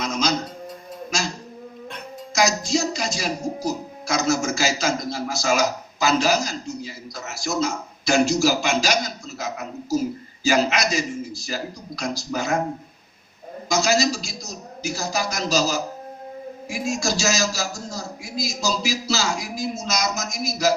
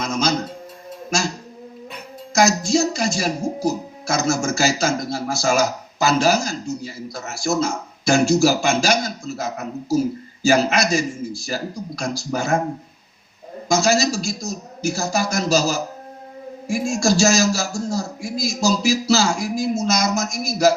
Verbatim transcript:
mana-mana. Nah, kajian-kajian hukum karena berkaitan dengan masalah pandangan dunia internasional dan juga pandangan penegakan hukum yang ada di Indonesia itu bukan sembarangan. Makanya begitu dikatakan bahwa ini kerja yang nggak benar, ini memfitnah, ini munarman, ini nggak